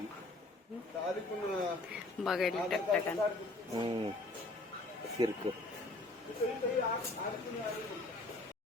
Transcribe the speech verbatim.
बघायला टकटकान शिरक